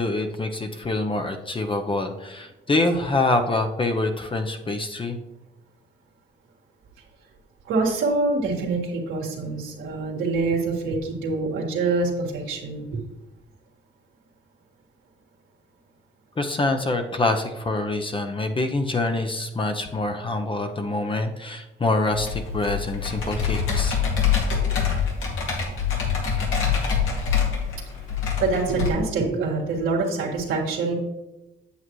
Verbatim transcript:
It makes it feel more achievable. Do you have a favorite French pastry? Croissant, definitely croissants. Uh, the layers of flaky dough are just perfection. Croissants are a classic for a reason. My baking journey is much more humble at the moment, more rustic breads and simple cakes. But that's fantastic. Uh, there's a lot of satisfaction